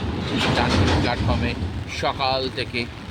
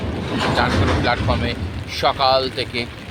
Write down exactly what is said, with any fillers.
ডানকুনি প্ল্যাটফর্মে সকাল থেকে